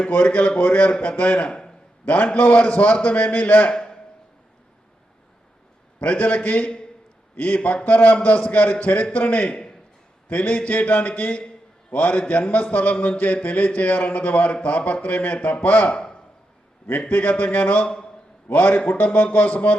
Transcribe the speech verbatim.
కోరికలు కోరారు పెద్ద ఆయన. దాంట్లో వారి స్వార్థం ఏమీ లే. ప్రజలకి ఈ భక్త రామదాస్ గారి చరిత్రని తెలియచేయటానికి వారి జన్మస్థలం నుంచే తెలియచేయాలన్నది వారి తాపత్రయమే తప్ప వ్యక్తిగతంగానో వారి కుటుంబం కోసమో